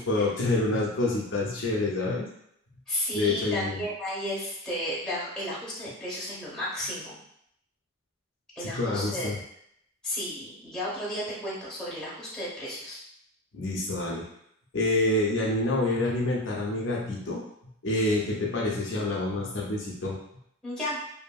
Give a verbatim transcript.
obtener unas cositas chéveres, ¿sabes? De Sí, hecho, y también hay este, la el ajuste de precios es lo máximo. El sí, claro, ajuste justo. sí, ya otro día te cuento sobre el ajuste de precios. Listo, dale. Eh, Yanina, voy a ir a alimentar a mi gatito. Eh, ¿qué te parece si hablamos más tardecito? Ya.